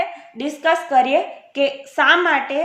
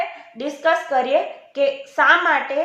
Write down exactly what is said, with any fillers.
discuss કરીએ કે શા માટે